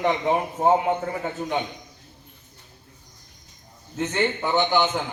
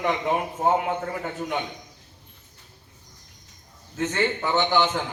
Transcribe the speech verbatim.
Ground form మాత్రమే touch ఉండాలి. This is పర్వతాసన.